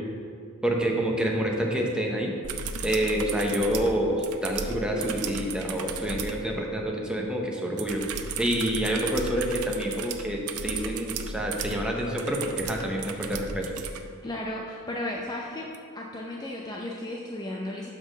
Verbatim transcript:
porque como que les molesta que estén ahí, eh, o sea, yo dando su brazo en visita o estudiando y no estoy prestando atención, es como que su orgullo. Y hay otros profesores que también como que te dicen, o sea, te llaman la atención, pero porque ah, también es una falta de respeto. Claro, pero a ver, ¿sabes qué? Actualmente yo, yo estoy estudiando licenciatura